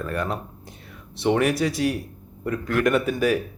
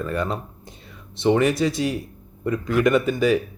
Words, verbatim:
കാരണം സോണിയ ചേച്ചി ഒരു പീഡനത്തിൻ്റെ